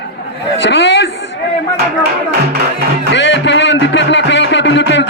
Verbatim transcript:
Terus. Eh, kawan, di telah kau kau tunjuk